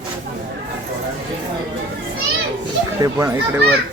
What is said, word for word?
ते पण इकडे वर